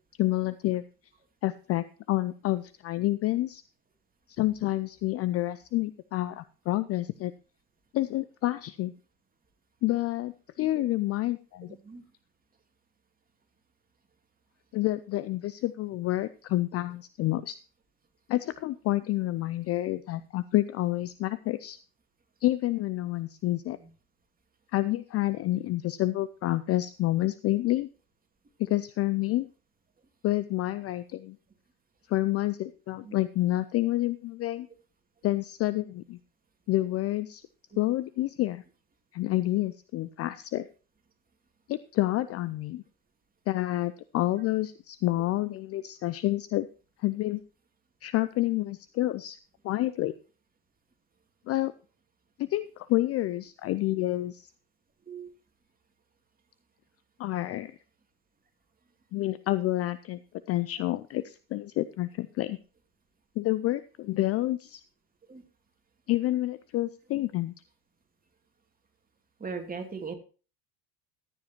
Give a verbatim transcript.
cumulative effect on of tiny wins. Sometimes we underestimate the power of progress that isn't flashy, but clearly reminds us that the invisible work compounds the most. It's a comforting reminder that effort always matters, even when no one sees it. Have you had any invisible progress moments lately? Because for me, with my writing, for months it felt like nothing was improving. Then suddenly, the words flowed easier and ideas came faster. It dawned on me that all those small daily sessions had, had been sharpening my skills quietly. Well, I think clear's ideas are, I mean, of latent potential explains it perfectly. The work builds even when it feels stagnant. We're getting it